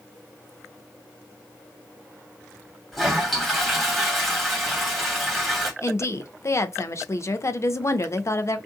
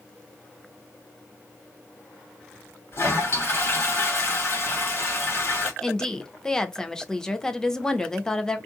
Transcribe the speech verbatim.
Indeed, they had so much leisure that it is a wonder they thought of their